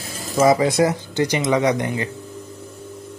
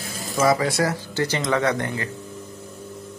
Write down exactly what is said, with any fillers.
तो आप ऐसे स्टिचिंग लगा देंगे।